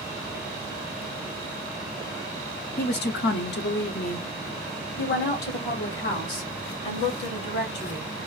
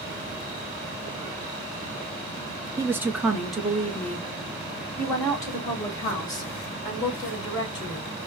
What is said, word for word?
He was too cunning to believe me. He went out to the public house and looked at a directory